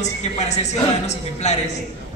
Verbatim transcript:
que para ser ciudadanos ejemplares